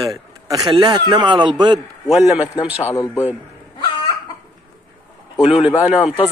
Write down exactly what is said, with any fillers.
اخليها تنام على البيض ولا ما تنامش على البيض؟ قولوا لي بقى، انا انتظر